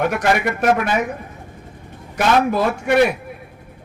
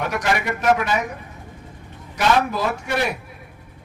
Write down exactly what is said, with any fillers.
तो कार्यकर्ता बनाएगा, काम बहुत करे